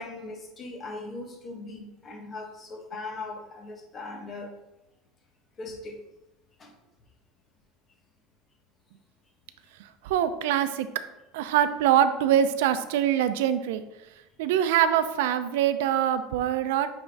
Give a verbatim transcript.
like history I used to be and hug so fan of Alexander Fristic. Oh, classic. Her plot twists are still legendary. Did you have a favorite uh, Poirot?